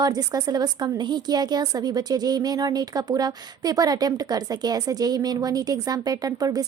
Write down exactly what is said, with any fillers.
और जिसका सिलेबस कम नहीं किया गया, सभी बच्चे जेईई मेन और नीट का पूरा पेपर अटेम्प्ट कर सके। ऐसे जेईई मेन व नीट एग्जाम पैटर्न पर